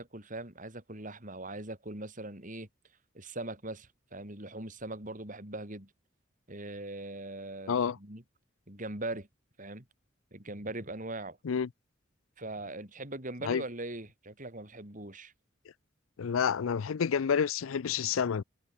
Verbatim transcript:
اكل فاهم، عايز اكل لحمه او عايز اكل مثلا ايه، السمك مثلا فاهم، لحوم السمك برضو بحبها جدا. إيه اه. فاهمني؟ الجمبري فاهم، الجمبري بانواعه. مم. فبتحب الجمبري ايوه. ولا ايه؟ شكلك ما بتحبوش. لا انا بحب الجمبري بس ما بحبش السمك.